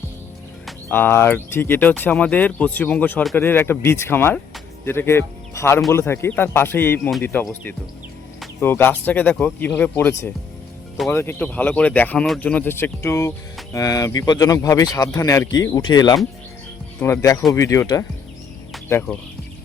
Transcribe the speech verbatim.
আর ঠিক এটা হচ্ছে আমাদের পশ্চিমবঙ্গ সরকারের একটা বীজ খামার, যেটাকে ফার্ম বলে থাকি, তার পাশেই এই মন্দিরটা অবস্থিত। তো গাছটাকে দেখো কিভাবে পড়েছে, তোমাদেরকে একটু ভালো করে দেখানোর জন্য জাস্ট একটু বিপজ্জনকভাবেই সাবধানে আর কি উঠে এলাম। তোমরা দেখো ভিডিওটা, দেখো